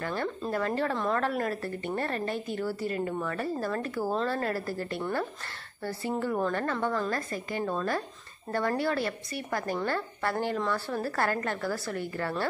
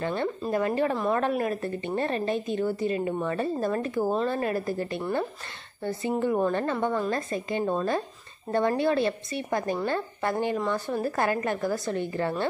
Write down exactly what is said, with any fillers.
நாங்கள் இந்த வண்டியோட மாடல்னு எடுத்துக்கிட்டிங்கன்னா ரெண்டாயிரத்தி இருபத்தி ரெண்டு மாடல். இந்த வண்டிக்கு ஓனர்னு எடுத்துக்கிட்டிங்கன்னா சிங்கிள் ஓனர், நம்ம வாங்கினா செகண்ட் ஓனர். இந்த வண்டியோட எஃப்சி பார்த்திங்கன்னா பதினேழு மாதம் வந்து கரண்ட்டில் இருக்கிறதா சொல்லியிருக்கிறாங்க.